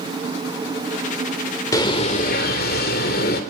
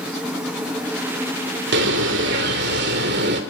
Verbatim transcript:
(no speech)